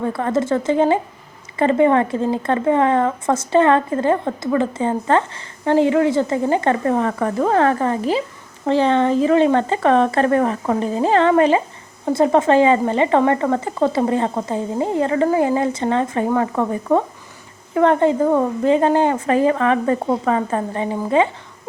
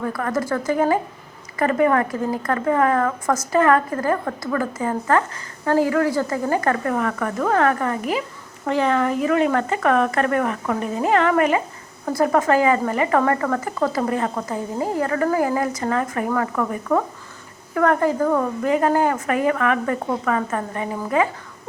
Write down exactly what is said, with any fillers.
ಬೇಕು. ಅದ್ರ ಜೊತೆಗೇ ಕರಿಬೇವು ಹಾಕಿದ್ದೀನಿ. ಕರಿಬೇವು ಫಸ್ಟೇ ಹಾಕಿದರೆ ಹೊತ್ತು ಬಿಡುತ್ತೆ ಅಂತ ನಾನು ಈರುಳ್ಳಿ ಜೊತೆಗೇ ಕರಿಬೇವು ಹಾಕೋದು. ಹಾಗಾಗಿ ಈರುಳ್ಳಿ ಮತ್ತು ಕರಿಬೇವು ಹಾಕ್ಕೊಂಡಿದ್ದೀನಿ. ಆಮೇಲೆ ಒಂದು ಸ್ವಲ್ಪ ಫ್ರೈ ಆದಮೇಲೆ ಟೊಮೆಟೊ ಮತ್ತು ಕೊತ್ತಂಬರಿ ಹಾಕ್ಕೋತಾ ಇದ್ದೀನಿ. ಎರಡನ್ನೂ ಎಣ್ಣೆಯಲ್ಲಿ ಚೆನ್ನಾಗಿ ಫ್ರೈ ಮಾಡ್ಕೋಬೇಕು. ಇವಾಗ ಇದು ಬೇಗನೆ ಫ್ರೈ ಆಗಬೇಕಪ್ಪ ಅಂತಂದರೆ ನಿಮಗೆ